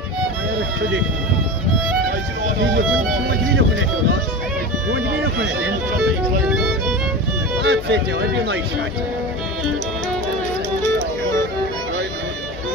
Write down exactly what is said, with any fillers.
That's it, Joe. It'd be a nice shot.